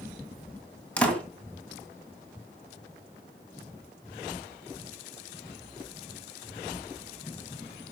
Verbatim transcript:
(no speech)